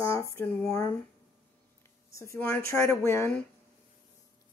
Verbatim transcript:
soft and warm. So if you want to try to win,